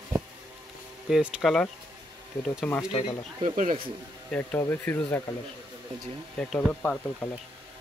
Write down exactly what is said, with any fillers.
Paste colour, এটা হচ্ছে master colour, একটা হবে ফিরোজা কালার, একটা হবে পার্পল কালার।